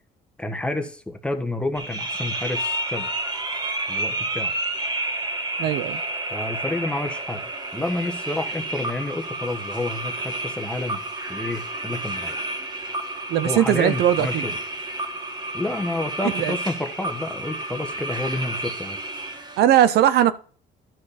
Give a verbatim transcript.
كان حارس وقتها دوناروما كان احسن حارس شاب في الوقت بتاعه. ايوه ايوه. فالفريق ده ما عملش حاجه. لما ميسي راح انتر ميامي قلت خلاص ده هو خد خد كاس العالم وايه قال لك المرايه. لا بس هو انت حاليا زعلت برضه عمل اكيد. شغل. لا انا وقتها اكيد كنت زعلت. اصلا فرحان بقى قلت خلاص كده هو بينا مسيرته عادي. انا صراحه انا